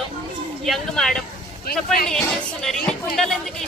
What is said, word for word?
Young madam, చెప్పండి ఏం చేస్తున్నారు? ఇన్ని కుండలు ఎందుకు